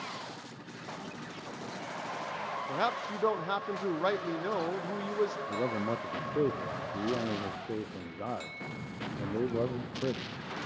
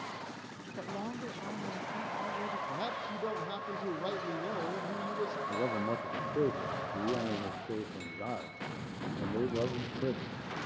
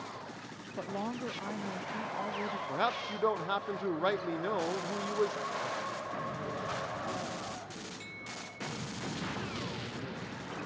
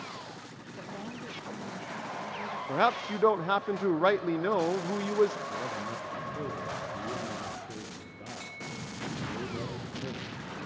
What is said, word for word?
But longer on him, he already... Perhaps you don't happen to rightly know who you was... It wasn't much of a prison. You only had faith in God. And it wasn't prison.